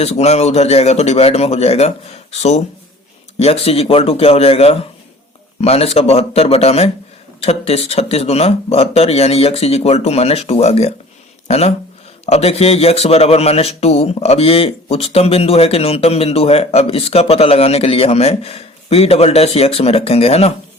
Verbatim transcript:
इस गुणा में उधर जाएगा तो डिवाइड में हो जाएगा। सो यक्स इज इक्वल टू क्या हो जाएगा, माइनस का बहत्तर बटा में छत्तीस, छत्तीस दूना बहत्तर, यानी x is equal to minus two आ गया, है ना। अब देखिए यक्स बराबर माइनस टू, अब ये उच्चतम बिंदु है कि न्यूनतम बिंदु है, अब इसका पता लगाने के लिए हमें पी डबल डैश यक्स में रखेंगे, है ना।